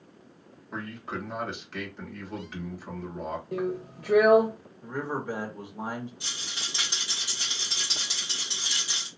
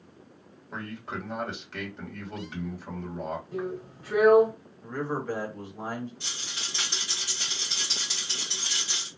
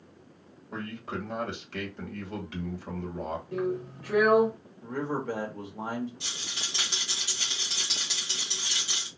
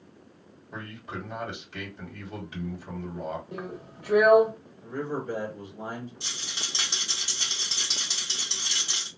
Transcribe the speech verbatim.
Or you could not escape an evil doom from the rock. You drill. The riverbed was lined.